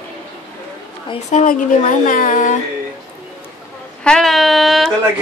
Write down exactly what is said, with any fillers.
Aisyah lagi di mana? Halo. Kita lagi